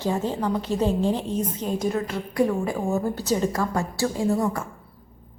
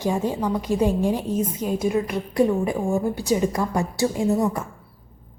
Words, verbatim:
ാതെ നമുക്കിതെങ്ങനെ easy ആയിട്ടൊരു ട്രിക്കിലൂടെ ഓർമ്മിപ്പിച്ചെടുക്കാൻ പറ്റും എന്ന് നോക്കാം.